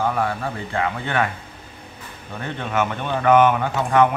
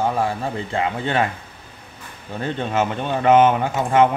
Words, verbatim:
đó là nó bị chạm ở dưới này. Rồi nếu trường hợp mà chúng ta đo mà nó không thông